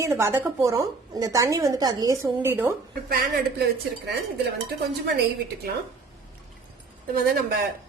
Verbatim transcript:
இதை வதக்க போறோம். இந்த தண்ணி வந்துட்டு அதுலயே சுண்டிடும். ஒரு பேன் அடுப்புல வச்சிருக்கிறேன். இதுல வந்துட்டு கொஞ்சமா நெய் விட்டுக்கலாம். இது வந்து நம்ம